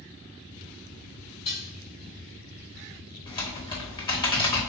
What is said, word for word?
(no speech)